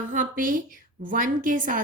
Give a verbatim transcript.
यहाँ पे वन के साथ